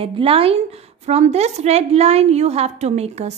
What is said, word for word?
red line. From this red line, you have to make a